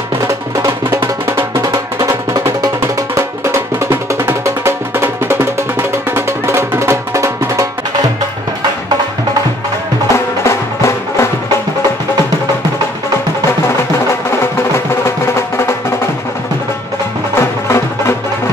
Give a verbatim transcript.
(no speech)